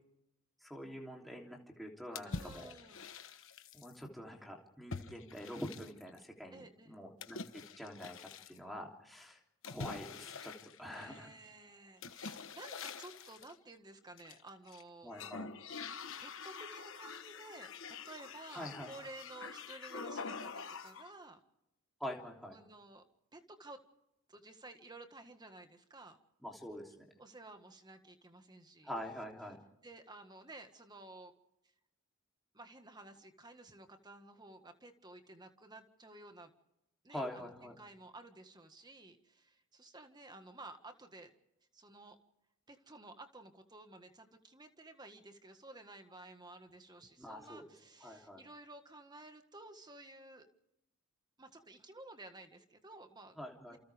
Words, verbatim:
そういう問題になってくると、なんかもう、もうちょっとなんか、人間対ロボットみたいな世界にええええ。もうなっていっちゃうんじゃないかっていうのは、怖いです、ちょっと。ええ。なんかちょっと何て言うんですかね、あの、はいはい。ペット的な感じで、例えばはいはい高齢の一人暮らしの方とかがはいはいはい。あの、ペット飼うと実際色々大変じゃないですか。ま、そうですね。お世話もしなきゃいけませんし。はいはいはい。で、あのね、そのま、変な話、飼い主の方の方がペットを置いて亡くなっちゃうような、ね、はいあの展はいはい。開もあるでしょうし、そしたらね、あの、ま、後でそのペットの後のことまでちゃんと決めてればいいですけど、そうでない場合もあるでしょうし、そまあ、んなそうです。はいはい。色々考えると、そういう、ま、ちょっと生き物ではないですけど、まあ、ね。はいはい。